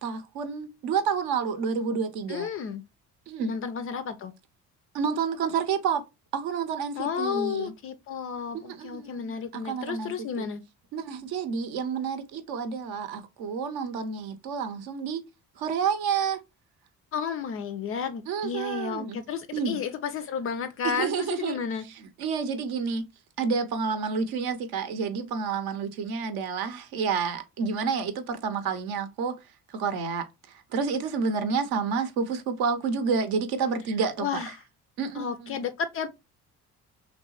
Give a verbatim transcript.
tahun dua tahun lalu, dua ribu dua puluh tiga. Hmm. Nonton konser apa tuh? Nonton konser K-pop. Aku nonton N C T. Oh, K-pop. Oke, oke, menarik. menarik. Terus terus gimana? Nah, jadi yang menarik itu adalah aku nontonnya itu langsung di Koreanya. Oh my god. Iya, mm-hmm. ya, oke. Terus itu ih, itu pasti seru banget kan? Terus gimana? Iya, jadi gini, ada pengalaman lucunya sih, Kak. Jadi pengalaman lucunya adalah ya gimana ya, itu pertama kalinya aku ke Korea. Terus itu sebenarnya sama sepupu-sepupu aku juga. Jadi kita bertiga tuh, Kak. Wah. Oke, deket ya